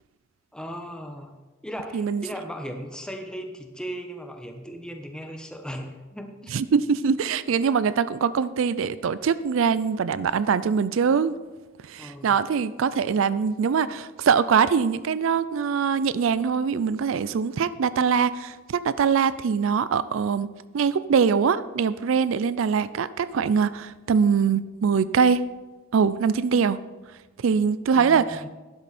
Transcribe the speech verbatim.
Ờ, ý Thì là mình ý là bảo hiểm xây lên thì chê nhưng mà bảo hiểm tự nhiên thì nghe hơi sợ. nhưng mà người ta cũng có công ty để tổ chức ra và đảm bảo an toàn cho mình chứ. Ờ, Đó thì có thể là nếu mà sợ quá thì những cái nó ờ, nhẹ nhàng thôi, ví dụ mình có thể xuống thác Datanla. Thác Datanla thì nó ở ờ, ngay khúc đèo á, đèo Pren để lên Đà Lạt á, cách khoảng ờ, tầm mười cây, ồ nằm trên đèo. Thì tôi thấy là, ngon nhỉ.